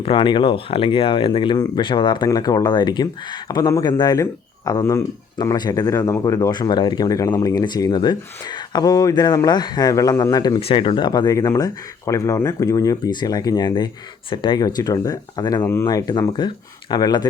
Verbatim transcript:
പ്രാണികളോ അല്ലെങ്കിൽ എന്തെങ്കിലും വിഷപദാർത്ഥങ്ങളൊക്കെ ഉള്ളതായിരിക്കും. അപ്പോൾ നമുക്ക് എന്തായാലും അതൊന്നും നമ്മളെ ശരീരത്തിന് നമുക്കൊരു ദോഷം വരാതിരിക്കാൻ വേണ്ടിയിട്ടാണ് നമ്മളിങ്ങനെ ചെയ്യുന്നത്. അപ്പോൾ ഇതിനെ നമ്മൾ വെള്ളം നന്നായിട്ട് മിക്സ് ആയിട്ടുണ്ട്. അപ്പോൾ അതിലേക്ക് നമ്മൾ കോളിഫ്ലവറിനെ കുഞ്ഞു കുഞ്ഞു പീസുകളാക്കി ഞാൻ സെറ്റാക്കി വെച്ചിട്ടുണ്ട്. അതിനെ നന്നായിട്ട് നമുക്ക് ആ വെള്ളത്തിൽ